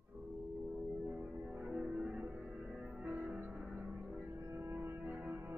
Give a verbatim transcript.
(no speech)